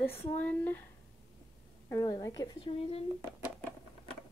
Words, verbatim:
This one, I really like it for some reason.